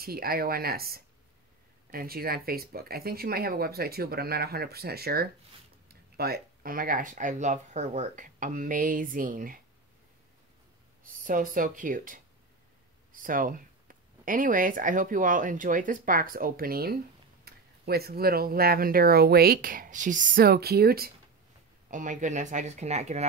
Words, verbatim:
T I O N S. And she's on Facebook. I think she might have a website too, but I'm not one hundred percent sure. But, oh my gosh, I love her work. Amazing. So, so cute. So, anyways, I hope you all enjoyed this box opening with little Lavender Awake. She's so cute. Oh my goodness, I just cannot get enough.